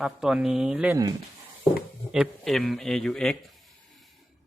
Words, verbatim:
ครับตัวนี้เล่น เอฟ เอ็ม เอ ยู เอ็กซ์